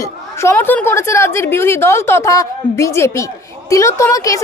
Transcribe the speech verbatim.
সমর্থন করেছে রাজ্যের বিরোধী দল তথা বিজেপি। তিলোত্তমা কেস